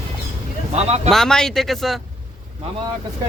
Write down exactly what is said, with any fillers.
मामा मामा इथे कसं मामा कसं काय